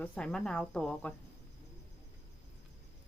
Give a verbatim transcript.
ใส่มะนาวต่อก่อน